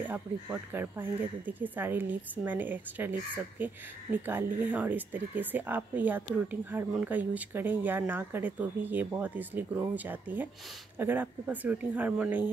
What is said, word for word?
आप रिकॉर्ड कर पाएंगे। तो देखिए सारे लिप्स मैंने एक्स्ट्रा लिप्स सबके निकाल लिए हैं और इस तरीके से आप या तो रूटिंग हार्मोन का यूज करें या ना करें तो भी ये बहुत ईजिली ग्रो हो जाती है। अगर आपके पास रूटिंग हार्मोन नहीं है